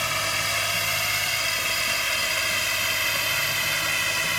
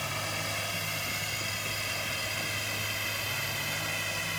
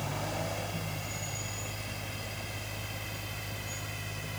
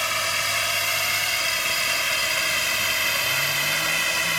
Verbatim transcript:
(no speech)